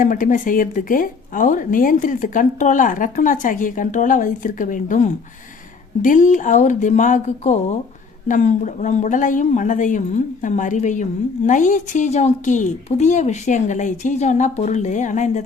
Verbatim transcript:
மட்டுமே செய்யறதுக்கு और नियंत्रित कंट्रोला रखना चाहिए कंट्रोला வைத்திருக்க வேண்டும் दिल और दिमाग को நம் நம் உடலையும் மனதையும் நம் அறிவையும் नई चीजों की புதிய விஷயங்களை चीजोंனா பொருள் ஆனா இந்த